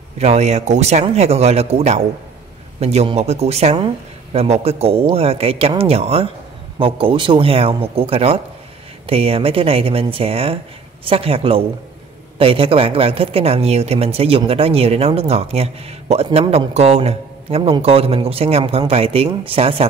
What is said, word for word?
Rồi củ sắn hay còn gọi là củ đậu. Mình dùng một cái củ sắn, rồi một cái củ cải trắng nhỏ, một củ su hào, một củ cà rốt. Thì mấy thứ này thì mình sẽ sắc hạt lựu. Tùy theo các bạn, các bạn thích cái nào nhiều thì mình sẽ dùng cái đó nhiều để nấu nước ngọt nha. Một ít nấm đông cô nè. Nấm đông cô thì mình cũng sẽ ngâm khoảng vài tiếng, xả sạch